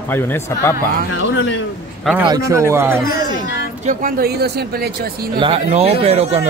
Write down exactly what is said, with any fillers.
Mayonesa, papa. Cada uno le... Ah, anchoas. Yo cuando he ido siempre le echo así. No, La, no pero cuando...